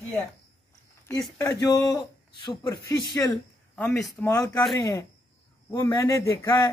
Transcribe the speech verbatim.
है इस पर जो सुपरफिशियल हम इस्तेमाल कर रहे हैं वो मैंने देखा है